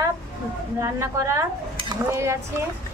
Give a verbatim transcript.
রান্না করা হয়ে গেছে।